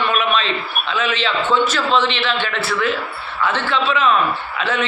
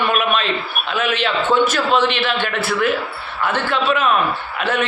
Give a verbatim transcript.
மூலமாய் அல்லேலூயா கொஞ்சம் பகுதி தான் கிடைச்சது. அதுக்கப்புறம் அல்லேலூயா